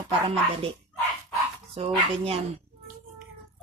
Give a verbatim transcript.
para madali. So, ganyan.